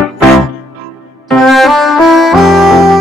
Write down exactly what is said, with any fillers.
(no speech)